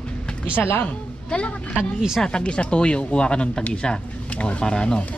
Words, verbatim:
Isa lang. Dalawa. Tag-isa, tag-isa toyo. Kuha ka ng tag-isa. O, para ano.